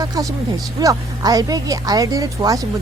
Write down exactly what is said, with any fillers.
생각하시면 되시고요. 알배기 알들 좋아하시는 분들